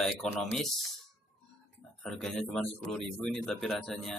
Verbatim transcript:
ekonomis, harganya cuma sepuluh ribu ini tapi rasanya